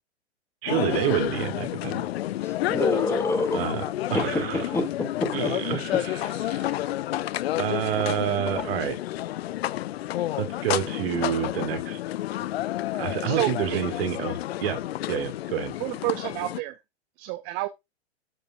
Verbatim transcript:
Surely they were the D M X. Not uh, alright. Let's go to the next. I, I don't so, think there's anything else. Yeah, yeah, yeah. Go ahead. Who the first time out there? So, and I.